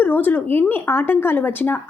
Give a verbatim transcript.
రోజులు ఎన్ని ఆటంకాలు వచ్చినా